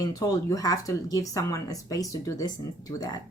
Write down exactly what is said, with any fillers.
Being told you have to give someone a space to do this and do that.